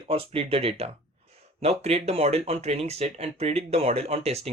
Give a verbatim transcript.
or split the data. Now create the model on training set and predict the model on testing